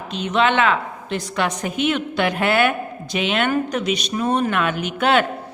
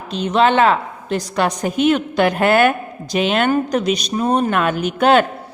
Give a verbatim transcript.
की वाला। तो इसका सही उत्तर है जयंत विष्णु नार्लिकर।